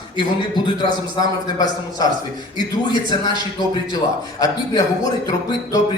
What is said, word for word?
І вони будуть разом з нами в Небесному Царстві. І друге – це наші добрі діла. А Біблія говорить, робити добрі